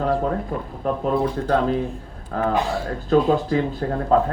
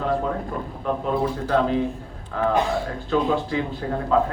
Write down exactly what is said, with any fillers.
করে। পরবর্তীতে আমি চৌকস টিম সেখানে পাঠাই।